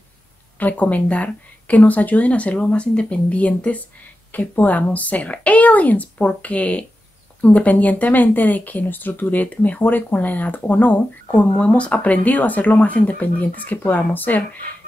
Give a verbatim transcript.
recomendar que nos ayuden a ser lo más independientes que podamos ser. Aliens, porque independientemente de que nuestro Tourette mejore con la edad o no, como hemos aprendido a ser lo más independientes que podamos ser,